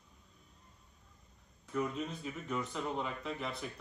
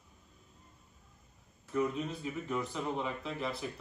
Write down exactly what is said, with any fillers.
Gördüğünüz gibi görsel olarak da gerçekten